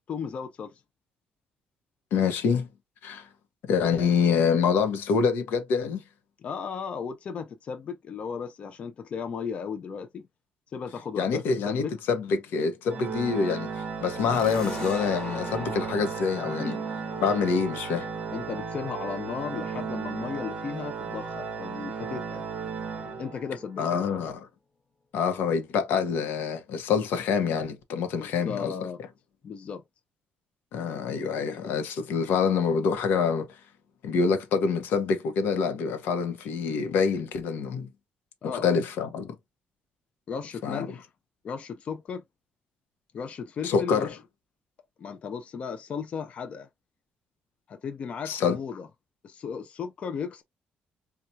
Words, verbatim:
توم مزود صلصه. ماشي. يعني الموضوع بالسهولة دي بجد يعني؟ اه اه وتسيبها تتسبك، اللي هو بس عشان انت تلاقيها ميه قوي دلوقتي، تسيبها تاخد يعني وقتها ايه يعني ايه تتسبك. تتسبك تتسبك دي يعني بسمعها دايما، بس لو انا يعني اسبك الحاجة ازاي او يعني بعمل ايه مش فاهم. انت بتسيبها على النار لحد ما الميه اللي فيها تتبخر فتتقل، انت كده سبكتها. اه اه فبيتبقى ال- الصلصة خام، يعني الطماطم خام قصدك بالظبط يعني. بالظبط. آه ايوه ايوه، بس فعلا لما بدوق حاجة بيقول لك طاجن متسبك وكده، لا بيبقى فعلا في باين كده انه اه اه مختلف فعلا. رشه ملح، رشه سكر، رشه فلفل، فسكر. رشه. ما انت بص بقى، الصلصه حادقه هتدي معاك السل... حموضه، الس- السكر يكسر